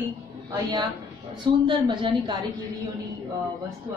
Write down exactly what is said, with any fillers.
અહીંયા સુંદર મજાની કારીગીરીઓની વસ્તુ